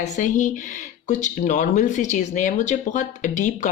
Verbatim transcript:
ऐसे ही कुछ नॉर्मल सी चीज़ नहीं है, मुझे बहुत डीप